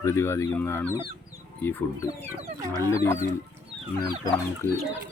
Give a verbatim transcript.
പ്രതിപാദിക്കുന്നതാണ് ഈ ഫുഡ്. നല്ല രീതിയിൽ ഇപ്പോൾ നമുക്ക്